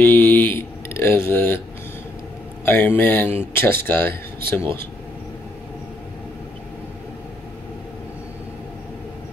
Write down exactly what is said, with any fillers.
He is a Iron Man chest guy symbols.